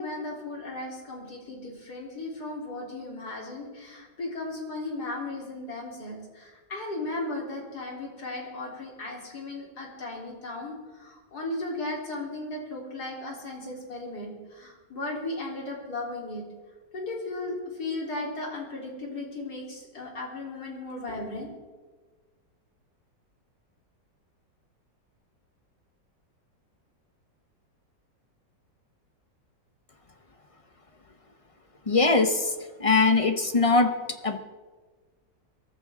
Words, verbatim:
when the food arrives completely differently from what you imagined becomes funny memories in themselves. I remember that time we tried ordering ice cream in a tiny town only to get something that looked like a science experiment, but we ended up loving it. Don't you feel, feel that the unpredictability makes uh, every moment more vibrant? Yes, and it's not a